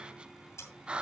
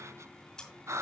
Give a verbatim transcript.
(no speech)